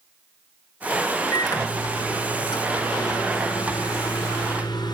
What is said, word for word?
(no speech)